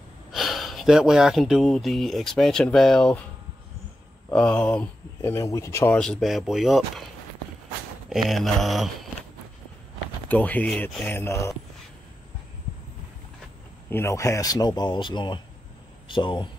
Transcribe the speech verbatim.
That way I can do the expansion valve, um, and then we can charge this bad boy up and uh, go ahead and uh, you know, have snowballs going. So